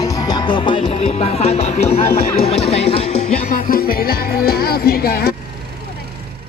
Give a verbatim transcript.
อยากเธอไปเรียนบางซ้ายตอนที่ท้ายไปลืมมันจะใจหายอย่ามาทำไปแล้วแล้วพี่กะ